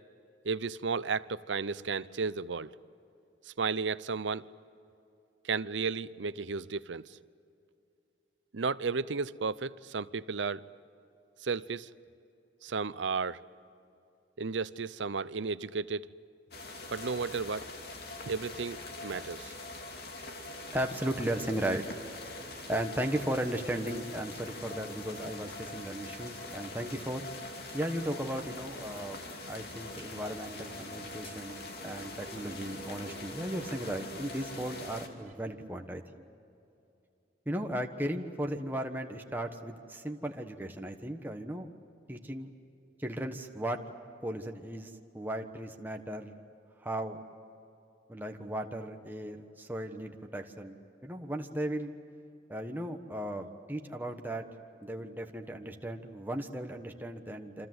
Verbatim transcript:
every small act of kindness can change the world. Smiling at someone can really make a huge difference. Not everything is perfect. Some people are selfish, some are injustice, some are uneducated. But no matter what, everything matters. Absolutely, you are saying right. And thank you for understanding. I'm sorry for that because I was facing an issue. And thank you for, yeah, you talk about, you know, uh, I think environmental communication and technology, honesty. Yeah, you're saying right. And these points are valid point, I think. You know, uh, caring for the environment starts with simple education, I think. Uh, you know, teaching children what pollution is, why trees matter, how like water, air, soil need protection. You know, once they will, uh, you know, uh, teach about that, they will definitely understand. Once they will understand, then they